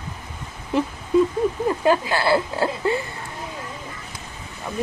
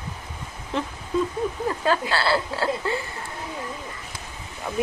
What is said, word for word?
I'll be